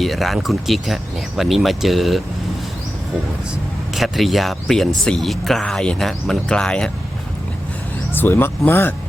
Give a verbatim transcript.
ร้านคุณกิ๊กฮะเนี่ยวันนี้มาเจอโอ้แคทริยาเปลี่ยนสีกลายนะมันกลายฮะสวยมากๆ